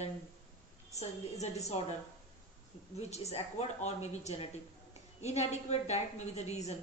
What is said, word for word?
So is a disorder which is acquired or maybe genetic. Inadequate diet may be the reason.